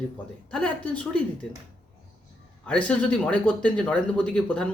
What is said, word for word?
পদে, তাহলে একদিন সরিয়ে দিতেন। আরএসএস যদি মনে করতেন যে নরেন্দ্র মোদীকে প্রধানমন্ত্রী